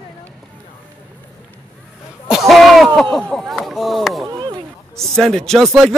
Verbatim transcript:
Oh! Oh! Send it just like that.